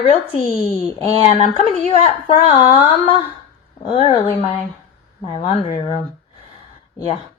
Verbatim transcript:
Realty, and I'm coming to you at from literally my my laundry room. Yeah,